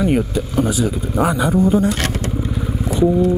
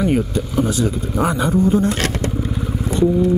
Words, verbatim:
によって同じだけど、あ、なるほどね。こう